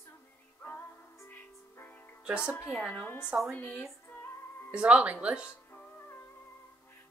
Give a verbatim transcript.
Just a piano, that's all we need. Is it all in English?